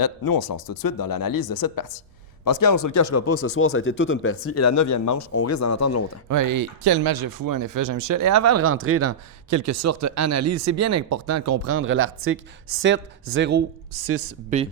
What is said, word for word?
Nous, on se lance tout de suite dans l'analyse de cette partie. Pascal, on ne se le cachera pas, ce soir, ça a été toute une partie et la neuvième manche, on risque d'en entendre longtemps. Oui, quel match de fou, en effet, Jean-Michel. Et avant de rentrer dans quelque sorte analyse, c'est bien important de comprendre l'article sept zéro six B